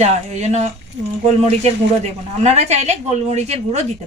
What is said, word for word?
দেওয়া হয়, ওই জন্য গোলমরিচের গুঁড়ো দেবো না। আপনারা চাইলে গোলমরিচের গুঁড়ো দিতে